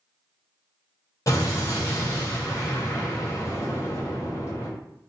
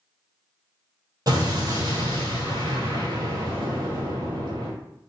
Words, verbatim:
(no speech)